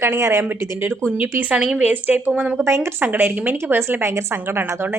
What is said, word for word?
നമുക്കാണെങ്കിൽ അറിയാൻ പറ്റും ഇതിൻ്റെ ഒരു കുഞ്ഞു പീസാണെങ്കിൽ വേസ്റ്റ് ആയി പോകുമ്പോൾ നമുക്ക് ഭയങ്കര സങ്കടമായിരിക്കും. എനിക്ക് പേഴ്സണലി ഭയങ്കര സങ്കടമാണ്. അതുകൊണ്ട്